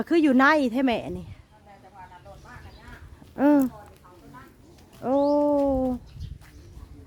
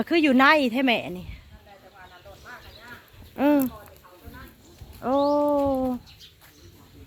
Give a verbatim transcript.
คืออยู่ในแท้แม่นี่เออโอ้